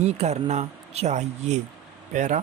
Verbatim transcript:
नहीं करना चाहिए। पैरा